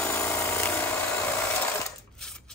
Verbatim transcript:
(no speech)